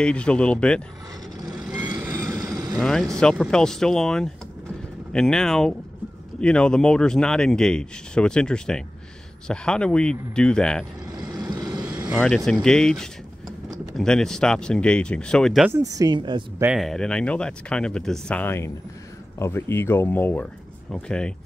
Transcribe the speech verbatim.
Aged a little bit. All right, self-propel's still on. And now, you know, the motor's not engaged. So it's interesting. So how do we do that? All right, it's engaged. And then it stops engaging. So it doesn't seem as bad. And I know that's kind of a design of an Ego mower. Okay.